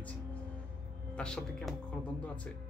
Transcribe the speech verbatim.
তার সাথে কি আমার কোনো দ্বন্দ্ব আছে?